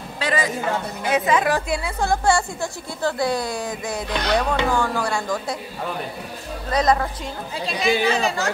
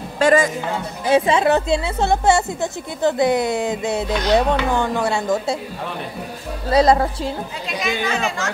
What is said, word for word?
Pero ese arroz tiene solo pedacitos chiquitos de, de, de huevo, no, no grandote. ¿A dónde? El arroz chino. Es que